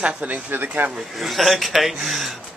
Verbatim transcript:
happening through the camera. Okay.